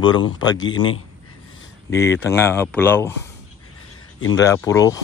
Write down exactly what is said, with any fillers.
burung pagi ini di tengah pulau Indrapuro.